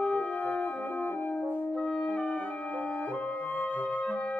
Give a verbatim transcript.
(no speech)